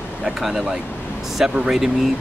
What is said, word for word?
that kind of like separated me